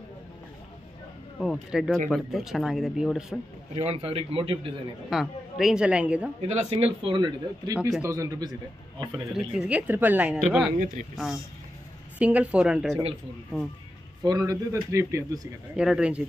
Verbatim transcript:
ಓ thread work ಬರುತ್ತೆ, ಚೆನ್ನಾಗಿದೆ, beautiful rayon fabric motive design ಇದೆ. ಹಾ, ರೇಂಜ್ ಎಲ್ಲ ಹೆಂಗಿದೆ? ಇದೆಲ್ಲ ಸಿಂಗಲ್ ಫೋರ್ ಹಂಡ್ರೆಡ್ ಇದೆ, ತ್ರೀ ಪೀಸ್ ತೌಸಂಡ್ ರುಪೀಸ್ ಇದೆ ಆಫರ್ ಇದೆ. ತ್ರೀ ಪೀಸ್ ಗೆ ಟ್ರಿಪಲ್ ನೈನ್ ಅಲ್ವಾ? ಟ್ರಿಪಲ್ ನೈನ್ ಗೆ ತ್ರೀ ಪೀಸ್. ಹಾ, single four hundred. Single four hundred. ಹ್ಮ್, ಫೋರ್ ಹಂಡ್ರೆಡ್ ಇದೆ, ತ್ರೀ ಫಿಫ್ಟಿ ಅದು ಸಿಗುತ್ತೆ. ಎರಡು ರೇಂಜ್ ಇದೆ.